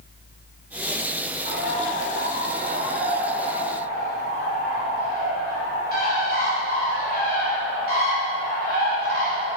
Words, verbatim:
(no speech)